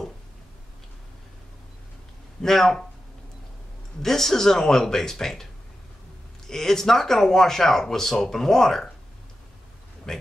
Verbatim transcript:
Now, this is an oil-based paint. It's not going to wash out with soap and water.